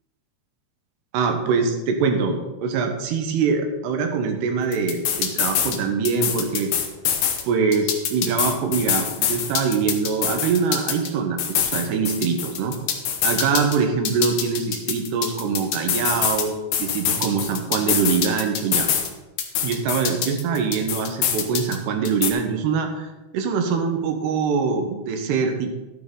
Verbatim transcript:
Ah, pues te cuento, o sea, sí, sí, eh, ahora con el tema de, del trabajo también, porque pues mi trabajo, mira, yo estaba viviendo, acá hay una, hay zonas, pues, sabes, hay distritos, ¿no? Acá, por ejemplo, tienes distritos como Callao, distritos como San Juan del Urigancho, ya. Yo estaba, yo estaba viviendo hace poco en San Juan del Urigancho, es una, es una zona un poco desértica,